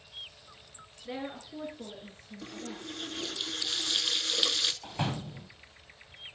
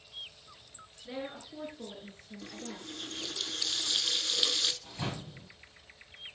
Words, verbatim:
There are four toilets in Eden.